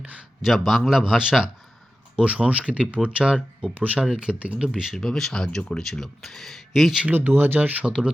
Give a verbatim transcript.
যা বাংলা ভাষা ও সংস্কৃতি প্রচার ও প্রসারের ক্ষেত্রে কিন্তু বিশেষভাবে সাহায্য করেছিল। এই ছিল দু হাজার সতেরো